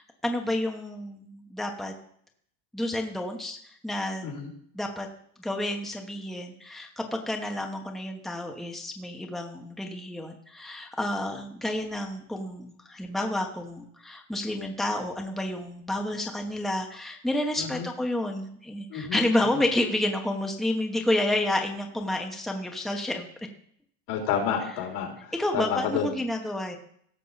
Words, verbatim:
Ano ba yung dapat do's and don'ts na Mhm. dapat gawin, sabihin kapagka nalaman ko na yung tao is may ibang relihiyon. Ah, gaya ng kung halimbawa kung Muslim yung tao, ano ba yung bawal sa kanila, nirerespeto Mhm. ko yun. Eh, Mhm, halimbawa mm. may kaibigan akong Muslim, hindi ko yayayain niyang kumain sa samgyupsal siyempre. Oh, tama, tama. Ikaw ba, Tama ka paano mo dun. ginagawa?